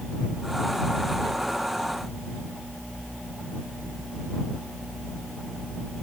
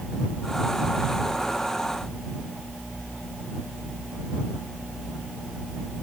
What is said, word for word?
(no speech)